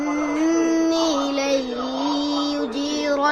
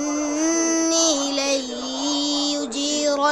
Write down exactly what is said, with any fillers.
إني لن